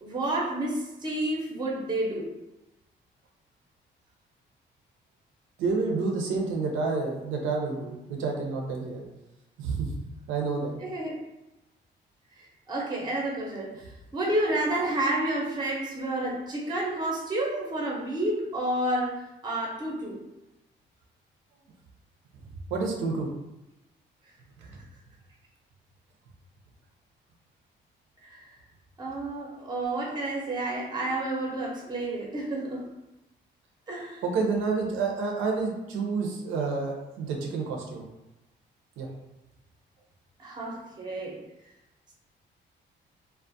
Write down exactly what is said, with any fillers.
What mischief would they do? They will do the same thing that I that I will do, which I cannot tell here. I know that. Okay, another question. Would you rather have your friends wear a chicken costume for a week or a tutu? What is tutu? Uh, oh, what can I say? I, I am able to explain it. Okay, then I will I, I I will choose uh, the chicken costume. Yeah. Okay.